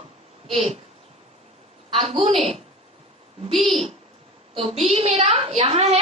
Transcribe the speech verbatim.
एक, अग्गू ने बी, तो बी मेरा यहाँ है